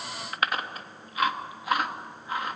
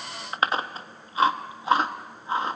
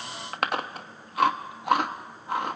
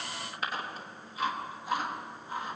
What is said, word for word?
(no speech)